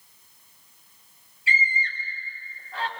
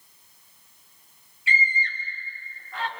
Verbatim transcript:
(no speech)